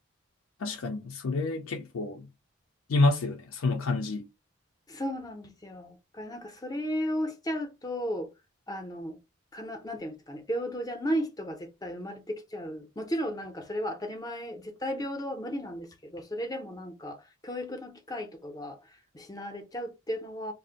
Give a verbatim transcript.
確かに、それ結構いますよね、その感じ。そうなんですよ。だからなんかそれをしちゃうと、あの、かな、なんていうんですかね、平等じゃない人が絶対生まれてきちゃう。もちろんなんかそれは当たり前、絶対平等は無理なんですけど、それでもなんか教育の機会とかが失われちゃうっていうのは